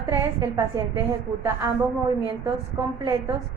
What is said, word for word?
tres, el paciente ejecuta ambos movimientos completos